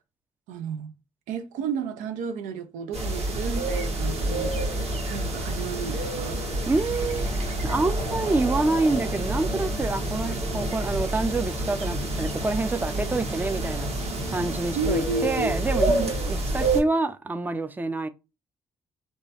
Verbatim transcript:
あの、「え、今度の誕生日の旅行どこにする？」みたいな感じで会話が始まるんですか？うーん、あんまり言わないんだけど、なんとなく、あ、このここあの、お誕生日近くなってきたね、ここら辺ちょっと空けといてねみたいな感じにしといて、でも行く行く先はあんまり教えない。